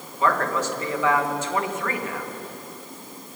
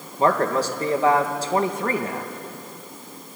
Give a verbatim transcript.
Margaret must be about twenty-three now.